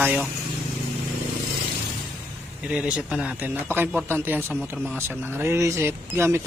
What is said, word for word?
tayo. I-reset na natin. Napaka-importante yan sa motor mga sir na nare-reset gamit